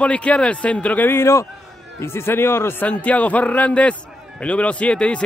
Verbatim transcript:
Por la izquierda el centro que vino. Y sí señor, Santiago Fernández. El número siete dice.